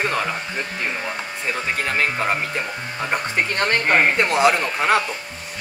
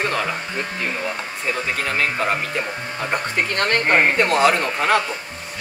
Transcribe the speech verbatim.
るのは楽っていうのは制度的な面から見ても楽的な面から見てもあるのかなと